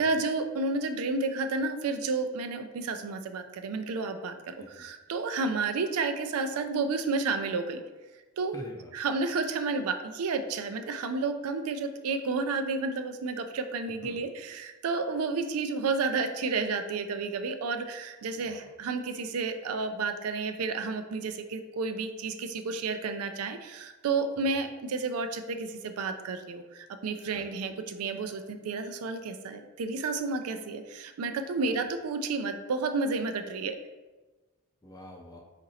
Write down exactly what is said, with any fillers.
मेरा जो उन्होंने जो ड्रीम देखा था ना, फिर जो मैंने अपनी सासू माँ से बात करी, मैंने कहा लो आप बात करो। ओके। तो हमारी चाय के साथ-साथ वो भी उसमें शामिल हो गई। तो अरे वाह! हमने सोचा मैंने वाह! ये अच्छा है, मतलब हम लोग कम थे जो एक और आ गई मतलब उसमें गपशप करने के लिए। हुँ, तो वो भी चीज़ बहुत ज़्यादा अच्छी रह जाती है कभी-कभी। और जैसे वाह! हम किसी से अ, बात करें या फिर हम अपनी जैसे कि कोई भी चीज़ किसी को शेयर करना चाहें, तो मैं जैसे व्हाट्सएप पे किसी से बात कर रही हूँ, अपनी फ्रेंड है, कुछ भी है, वो सोचते हैं तेरा ससुराल कैसा है? तेरी सासू माँ कैसी है? मैंने कहा तो मेरा तो पूछ ही मत, बहुत मज़े में कट रही है। वाह, वाह!